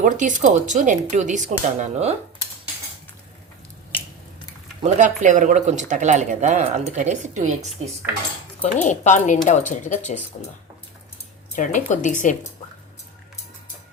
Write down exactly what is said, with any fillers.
కూడా తీసుకోవచ్చు. నేను టూ తీసుకుంటున్నాను. మునగాకు ఫ్లేవర్ కూడా కొంచెం తగలాలి కదా, అందుకనేసి టూ ఎగ్స్ తీసుకున్నాం. కొని పాన్ నిండా వచ్చేటట్టుగా చేసుకుందాం. చూడండి కొద్దిసేపు